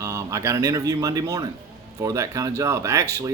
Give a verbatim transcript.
Um, I got an interview Monday morning for that kind of job. Actually,